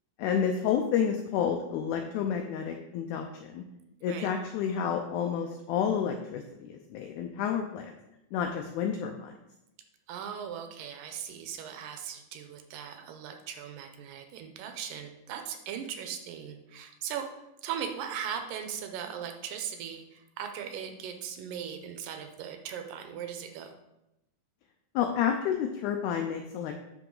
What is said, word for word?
And this whole thing is called electromagnetic induction. It's Right. actually how almost all electricity is made in power plants, not just wind turbines. Oh, okay, I see. So it has to do with that electromagnetic induction. That's interesting. So tell me, what happens to the electricity after it gets made inside of the turbine? Where does it go? Well, after the turbine makes electricity,